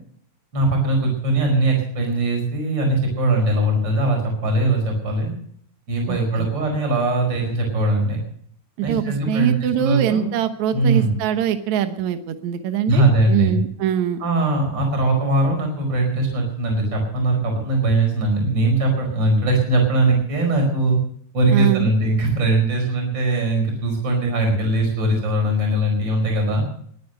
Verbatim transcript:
నా పక్కన కూర్చొని అన్నీ ఎక్స్‌ప్లెయిన్ చేసి అన్నీ చెప్పేవాడండి. ఇలా ఉంటది, అలా చెప్పాలి, ఇలా చెప్పాలి. ఏం భయపడకు అని అలా ధైర్యం చెప్పేవాడండి. అంటే ఒక నెక్స్ట్ ఇంక ప్రయాణం చేసే స్నేహితుడు రోజు ఎంత హ్మ్. ప్రోత్సహిస్తాడో ఇక్కడే అర్థమైపోతుంది కదండీ! అదే అండి. హ్మ్. ఆ! ఆ! ఆ తర్వాత వారం నాకు బ్రెయిన్ టెస్ట్ వచ్చిందండి. చెప్పమన్నారు కాకపోతే నాకు భయమేసిందండి. నేమ్ చెప్ప ఇంట్రడక్షన్ చెప్పడానికే నాకు ఆ! వణికేసానండి. ఇంక ప్రెజెంటేషన్ అంటే ఇంక చూసుకోండి అక్కడికెళ్ళి స్టోరీ చదవడం గాని ఇలాంటియి ఉంటాయి కదా!